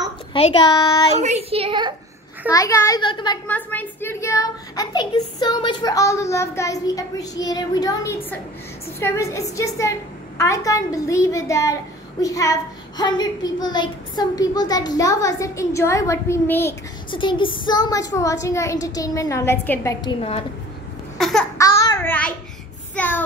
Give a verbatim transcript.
Hey guys. Over here. Hi guys, welcome back to Mastermind Studio. And thank you so much for all the love, guys. We appreciate it. We don't need su subscribers. It's just that I can't believe it that we have one hundred people, like some people that love us, that enjoy what we make. So thank you so much for watching our entertainment. Now let's get back to Iman. Alright, so